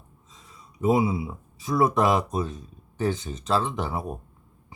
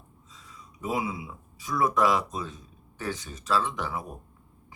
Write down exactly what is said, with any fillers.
요거는 술로 딱 그 떼서 자르도 안 하고